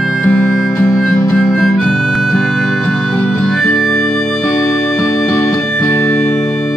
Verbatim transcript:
(no speech)